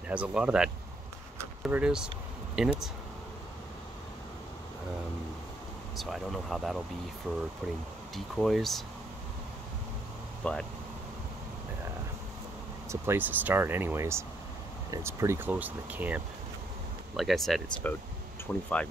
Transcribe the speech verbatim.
It has a lot of that, whatever it is, in it. Um, so I don't know how that'll be for putting decoys, but uh, it's a place to start anyways, and it's pretty close to the camp. Like I said, it's about twenty-five